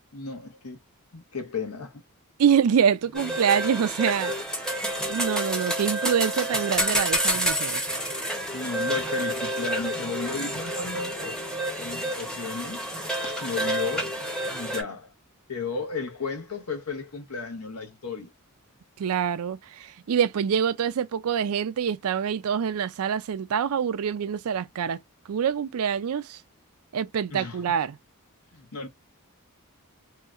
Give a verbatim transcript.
No, es que qué pena. Y el día de tu cumpleaños, o sea, no, no, no, qué imprudencia tan grande la de esa mujer. Sí, no, no, es que mi cumpleaños se volvió y me dio y ya. Quedó el cuento, fue feliz cumpleaños, la historia. Claro. Y después llegó todo ese poco de gente y estaban ahí todos en la sala sentados aburridos viéndose las caras. Cule cumpleaños espectacular. No,